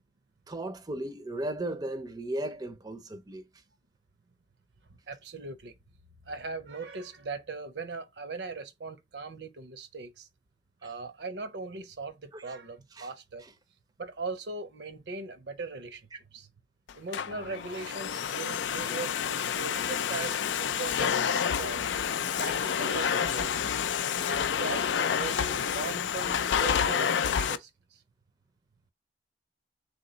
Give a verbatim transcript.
thoughtfully rather than react impulsively. Absolutely. I have noticed that uh, when, uh, when I respond calmly to mistakes, uh, I not only solve the problem faster, but also maintain better relationships. Emotional regulation during failure is entirely different from physical responses, which often involve long term emotional and mental skills.